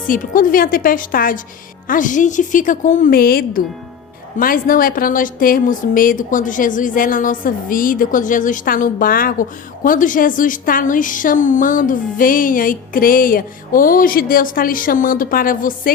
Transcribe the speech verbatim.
Quando vem a tempestade, a gente fica com medo. Mas não é para nós termos medo quando Jesus é na nossa vida, quando Jesus está no barco, quando Jesus está nos chamando, venha e creia. Hoje Deus está lhe chamando para você